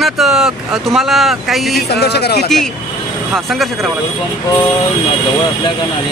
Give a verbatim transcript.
तुम्हाला काही संघर्ष किती हा संघर्ष करावा लागतो. पंप जवळ असल्या कारणाने